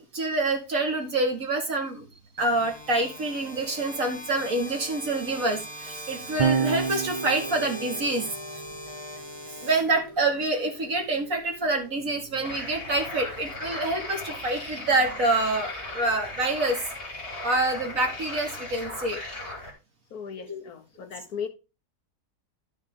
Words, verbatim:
Chil- uh, childhood they'll give us some uh, typhoid injections, some some injections they'll give us. It will help us to fight for the disease. When that uh, we if we get infected for that disease, when we get typhoid, it will help us to fight with that uh, uh, virus or the bacteria we can say. So yes, uh, so that makes